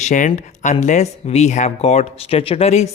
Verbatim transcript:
unless we have got statutory